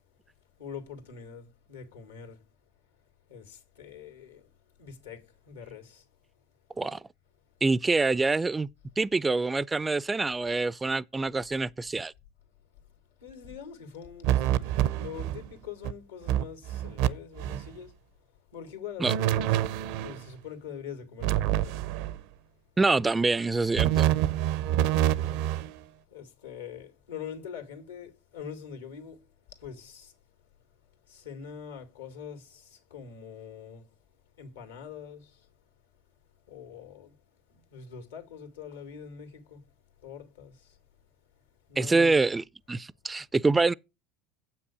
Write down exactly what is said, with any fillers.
hubo la oportunidad de comer este bistec de res. Wow. ¿Y qué? ¿Allá es un típico comer carne de cena o eh, fue una, una ocasión especial? Pues digamos que fue un... Lo típico son cosas más leves, más sencillas. Porque igual no. Pues, se supone que deberías de comer. No, también, eso es cierto. Este, normalmente la gente, al menos donde yo vivo, pues cena cosas como empanadas o pues, los tacos de toda la vida en México, tortas. Este, disculpa,